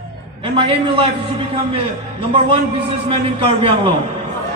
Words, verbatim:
And my aim in life is to become a number one businessman in Karbi Anglong.